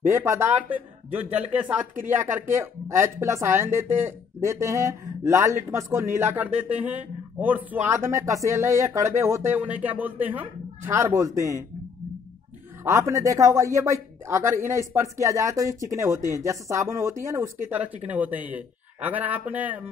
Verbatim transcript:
वे पदार्थ जो जल के साथ क्रिया करके H प्लस आयन देते देते हैं, लाल लिटमस को नीला कर देते हैं और स्वाद में कसेले या कड़वे होते हैं, उन्हें क्या बोलते हैं? हम क्षार बोलते हैं। आपने देखा होगा ये भाई, अगर इन्हें स्पर्श किया जाए तो ये चिकने होते हैं, जैसे साबुन होती है ना उसकी तरह चिकने होते हैं ये। अगर आपने